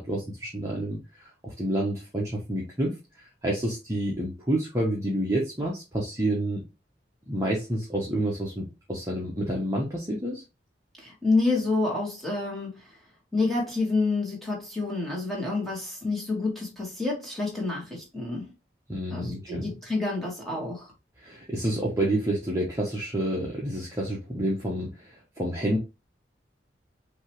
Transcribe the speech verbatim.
Du hast inzwischen da in auf dem Land Freundschaften geknüpft. Heißt das, die Impulskäufe, die du jetzt machst, passieren meistens aus irgendwas, was mit aus deinem mit deinem Mann passiert ist? Ne, so aus, ähm, negativen Situationen. Also, wenn irgendwas nicht so Gutes passiert, schlechte Nachrichten. Also, Mhm, die okay. die triggern das auch. Ist es auch bei dir vielleicht so der klassische dieses klassische Problem vom vom Hand